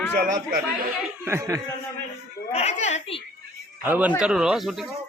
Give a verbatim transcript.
હવે બંધ કરું રહો શૂટિંગ.